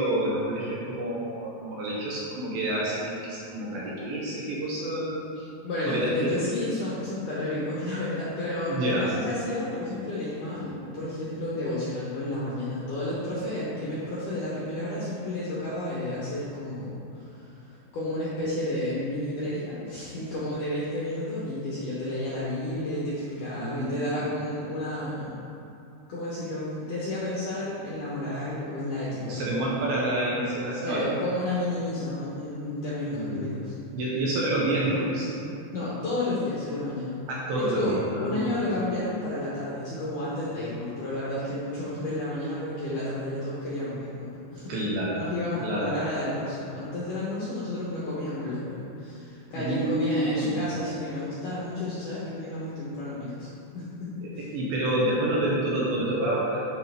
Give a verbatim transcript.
Olha, eu vejo como monolitismo como guiar seguintes como catequese e uso Bueno, la novedades. catequesis son, son teóricos, la verdad, pero como Ya. base se da, por ejemplo, leímos, por ejemplo, devocional, ¿no? En la mañana. Todos los profes, el primer profe de la primera hora siempre le tocaba eh, hacer como, como una especie de mini prédica, como de veinte minutos, y qué sé yo, te leía la Biblia y te explicaba y te daba como una, ¿cómo decirlo? Te hacía pensar en la moral o en la Un ética. sermón para dar inicio a la Claro, semana. como una mini misa, ¿no? En, en términos jurídicos. Y y eso de los miércoles, No, todos los días en la mañana. a De todos los días. hecho, un año lo Ah, cambiaron para la tarde, así como antes de irnos, pero la verdad es que es mucho mejor en la mañana porque en la tarde ya todos queríamos irnos. Nos claro, íbamos como a la claro. hora de almuerzo. Antes del almuerzo nosotros no comíamos, la verdad. Cada quien comía en su casa, así que me gustaba mucho eso, ¿sabes? Que nos íbamos temprano a mi casa. Eh, eh, y pero después no te to no te tocaba